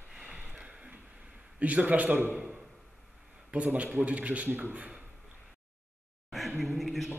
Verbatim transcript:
Idź do klasztoru. Po co masz płodzić grzeszników? Nie unikniesz